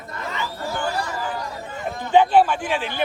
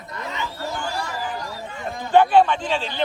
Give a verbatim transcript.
तुझा काय माझी नाही